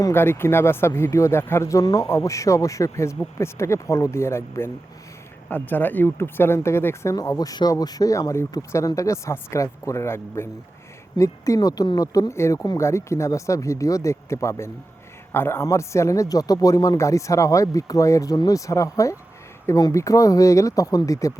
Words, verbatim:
গাড়ি কিনা বেচা ভিডিও দেখার জন্য অবশ্যই অবশ্যই ফেসবুক পেজটাকে ফলো দিয়ে রাখবেন। আর যারা ইউটিউব চ্যানেল থেকে দেখছেন অবশ্যই অবশ্যই আমার ইউটিউব চ্যানেলটাকে সাবস্ক্রাইব করে রাখবেন। নিত্য নতুন নতুন এরকম গাড়ি কিনা বেচা ভিডিও দেখতে পাবেন। আর আমার চ্যানেলে যত পরিমাণ গাড়ি ছাড়া হয় বিক্রয়ের জন্যই ছাড়া হয়, এবং বিক্রয় হয়ে গেলে তখন দিতে